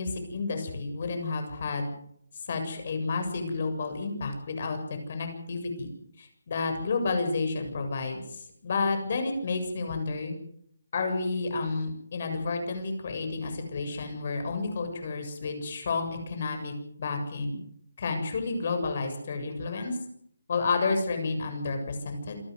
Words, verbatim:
music industry wouldn't have had such a massive global impact without the connectivity that globalization provides. But then it makes me wonder, are we um, inadvertently creating a situation where only cultures with strong economic backing can truly globalize their influence while others remain underrepresented?